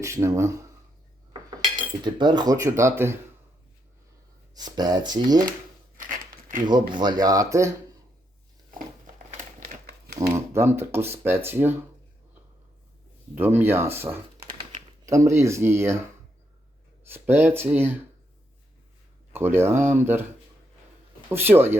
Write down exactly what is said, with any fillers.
І тепер хочу дати спеції, його обваляти. О, дам таку спецію до м'яса. Там різні є спеції, коріандр. Ну, все є.